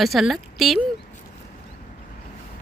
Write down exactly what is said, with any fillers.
xà lách tím.